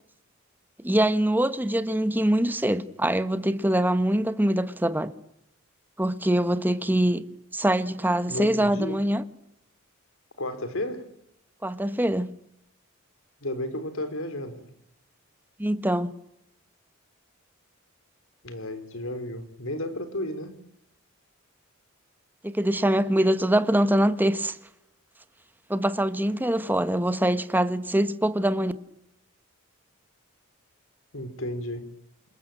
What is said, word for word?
E aí no outro dia eu tenho que ir muito cedo. Aí eu vou ter que levar muita comida pro trabalho. Porque eu vou ter que sair de casa às No seis outro horas da dia? manhã, Quarta-feira? quarta-feira. Ainda bem que eu vou estar viajando. Então, Aí tu já viu. Nem dá pra tu ir, né? tem que deixar minha comida toda pronta na terça. Vou passar o dia inteiro fora. Eu vou sair de casa de seis e pouco da manhã. Entendi.